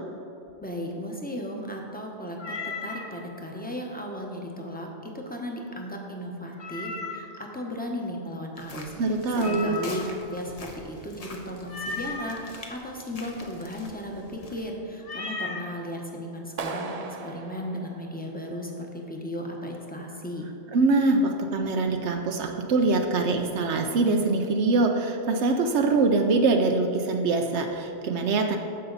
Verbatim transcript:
Baik museum atau kolektor tertarik pada karya yang awalnya ditolak itu karena dianggap inovatif atau berani nih melawan arus. Baru tahu. Seringkali karya seperti itu jadi tonggak sejarah atau simbol perubahan cara berpikir. Kamu pernah lihat seniman sekarang eksperimen dengan media baru seperti video atau instalasi? Pernah, waktu pameran di kampus aku tuh lihat karya instalasi dan seni video. Rasanya tuh seru dan beda dari lukisan biasa. Gimana ya